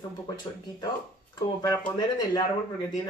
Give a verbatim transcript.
un poco chonquito, como para poner en el árbol porque tiene